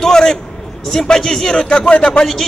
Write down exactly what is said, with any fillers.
который симпатизирует какой-то политический